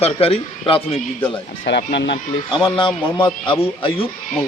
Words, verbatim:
সরকারি প্রাথমিক বিদ্যালয়। স্যার আপনার নাম প্লিজ? আমার নাম মোহাম্মদ আবু আইয়ুব।